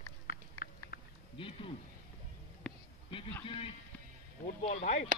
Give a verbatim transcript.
Good ball भाई।